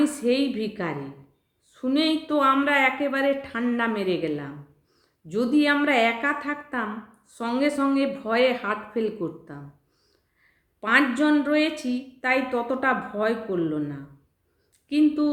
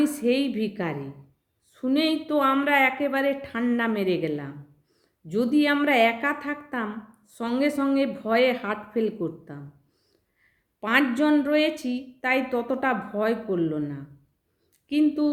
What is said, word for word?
সেই ভিখারি। শুনেই তো আমরা একেবারে ঠান্ডা মেরে গেলাম। যদি আমরা একা থাকতাম সঙ্গে সঙ্গে ভয়ে হার্ট ফেল করতাম। পাঁচজন রয়েছি তাই ততটা ভয় করল না। কিন্তু